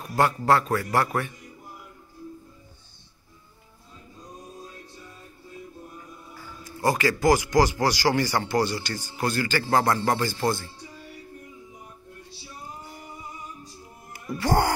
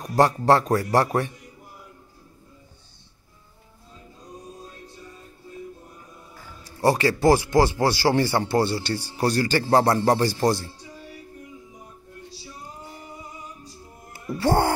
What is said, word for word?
back, back way, back way. Okay, pause, pause, pause. Show me some pause, Otis. Because you'll take Baba and Baba is pausing. What?